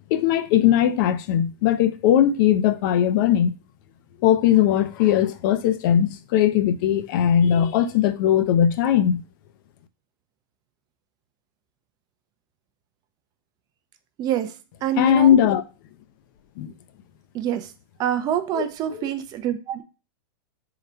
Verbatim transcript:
It might ignite action, but it won't keep the fire burning. Hope is what fuels persistence, creativity, and uh, also the growth over time. Yes, and you And know, uh, yes, uh, hope also feels rewarding.